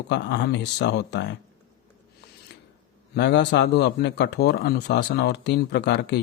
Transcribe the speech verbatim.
का अहम हिस्सा होता है। नैगा साधु अपने कठोर अनुशासन और तीन प्रकार के